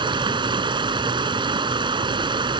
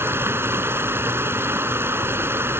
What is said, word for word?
(no speech)